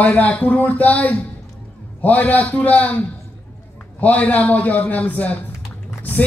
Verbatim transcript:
Hajrá Kurultáj! Hajrá Turán! Hajrá magyar nemzet!